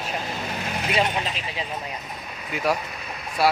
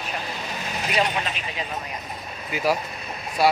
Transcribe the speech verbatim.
Hindi ka mo kung nakita dyan mamaya. Dito? Sa